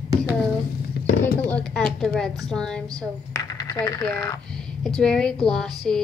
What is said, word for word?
So take a look at the red slime. So it's right here. It's very glossy.